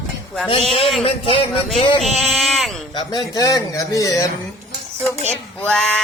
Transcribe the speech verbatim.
แม่งแข้งแม่งแข้งแม่งแข้งกับแม่งแข้งอันนี้อันซุปเห็ดปัว